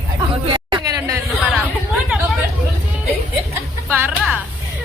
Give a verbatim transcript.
എങ്ങനെ ഉണ്ടായിരുന്നു പറ പറ